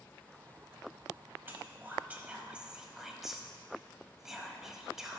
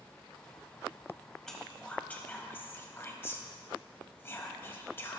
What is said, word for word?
Want to know a secret? There are many dark